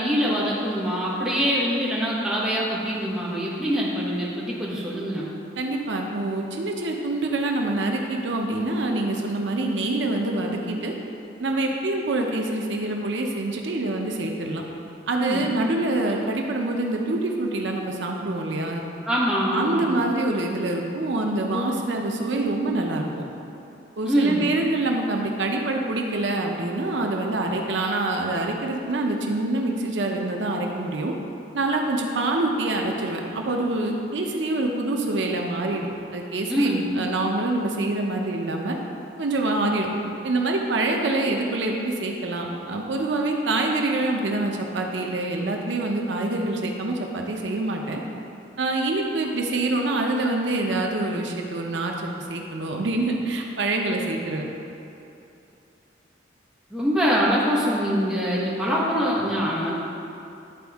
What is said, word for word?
தண்ணியில் வதக்கணுமா? அப்படியே வந்து இல்லைன்னா கலவையாக கொட்டிடணுமா? எப்படிங்க அது பண்ணுவீங்க? அதை பற்றி கொஞ்சம் சொல்லுங்களேன். கண்டிப்பா. இப்போ சின்ன சின்ன துண்டுகளா நம்ம நறுக்கிட்டோம் அப்படின்னா, நீங்க சொன்ன மாரி நெய்ல வந்து வதக்கிட்டு, நம்ம எப்பயும் போல கேசரி செய்கிற போலயே செஞ்சுட்டு இத வந்து சேர்த்துடலாம். அது ம். நடுவுல கடிப்படும்போது இந்த டூட்டி ஃப்ரூட்டிலாம் நம்ம சாப்பிடுவோம் இல்லையா? ஆமா. அந்த மாதிரி ஒரு இதுல இருக்கும். அந்த வாசனை, அந்த சுவை ரொம்ப நல்லாயிருக்கும். ஒரு சில ம். நேரங்கள் நமக்கு அப்படி கடிப்பட பிடிக்கல அப்படின்னா, அத வந்து அரைக்கலாம். ஆனா அத அரைக்கிறதுக்குன்னா அந்த சின்ன மிக்ஸி ஜார் இருந்தா தான் அரைக்க முடியும். நான்லாம் கொஞ்சம் பால் ஊத்தியே அரைச்சுருவேன். அப்போ அது ஒரு கேசரியே ஒரு புது சுவையில மாறிடும். அது கேசரி ம். அ நார்மலா நம்ம செய்ற மாதிரி இல்லாம, கொஞ்சம் மாறிடும். இந்த மாரி பழங்கள எதுக்குள்ள எப்படி சேர்க்கலாம்? அ பொதுவாவே காய்கறிகளும் அப்படிதான் சப்பாத்தியில எல்லாத்துலயும் வந்து காய்கறிகள் சேர்க்காம சப்பாத்தி செய்ய மாட்டேன். அ இனிப்பு இப்படி செய்றோம்னா, அதுல வந்து ஏதாவது ஒரு விஷயத்த ஒரு நார்ச்சத்து சேர்க்கணும் அப்படின்னு பழங்கள சேர்த்துருவேன். ரொம்ப அழகா சொன்னீங்க. இந்த பலாப்பழம் ஞா